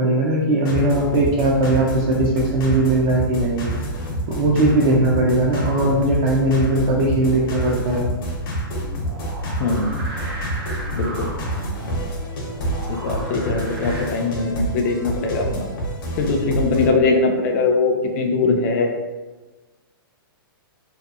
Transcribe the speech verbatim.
पड़ेगा ना कि अब मेरा वहाँ पे क्या पर्याप्त सैटिस्फैक्शन मुझे मिल रहा है कि नहीं, तो वो चीज़ भी देखना पड़ेगा ना। और मुझे टाइम मैनेजमेंट का भी खेल देखना पड़ता है। हाँ, बिल्कुल। इस हिसाब से क्या है, आपका टाइम मैनेजमेंट भी देखना पड़ेगा अपना। फिर दूसरी कंपनी का भी देखना पड़ेगा, वो कितनी दूर है।